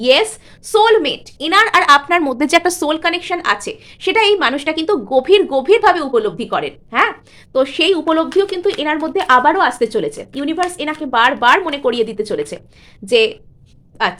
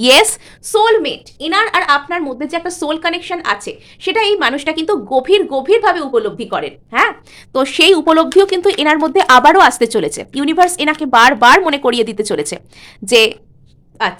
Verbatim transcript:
Yes, soulmate, inner আর আপনার মধ্যে যে একটা সোল কানেকশন আছে সেটা এই মানুষটা কিন্তু গভীর গভীরভাবে উপলব্ধি করেন। হ্যাঁ, তো সেই উপলব্ধিও কিন্তু এনার মধ্যে আবারও আসতে চলেছে। ইউনিভার্স এনাকে বারবার মনে করিয়ে দিতে চলেছে যে আচ্ছা